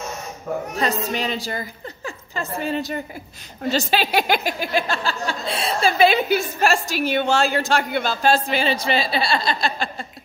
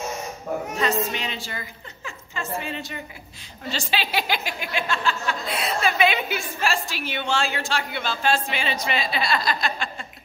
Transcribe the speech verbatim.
Pest manager. Pest okay. manager. I'm just saying. The baby's pesting you while you're talking about pest management.